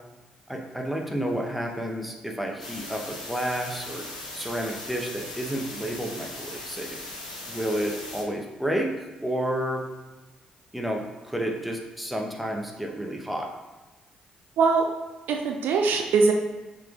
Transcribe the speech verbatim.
I'd, I'd like to know what happens if I heat up a glass or ceramic dish that isn't labeled microwave safe. Will it always break, or, you know, could it just sometimes get really hot? Well, if a dish isn't